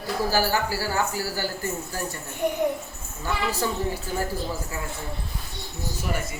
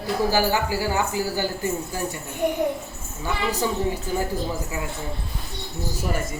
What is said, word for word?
तिकडून झालं आपले घर आपले झालं ते त्यांच्याकडे आपण समजून घेतो नाही तुझं माझं करायचं सोडायची